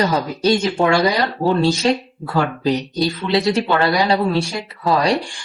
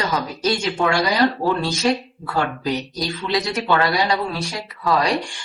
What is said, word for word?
হবে এই যে পরাগায়ন ও নিষেক ঘটবে। এই ফুলে যদি পরাগায়ন এবং নিষেক হয়